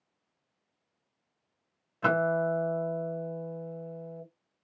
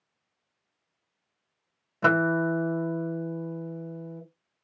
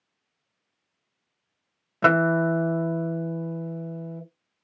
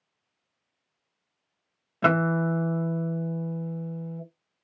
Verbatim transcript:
(no speech)